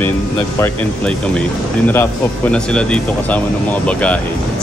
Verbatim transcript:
Nag-park and fly kami. Din-wrap off ko na sila dito kasama ng mga bagahe.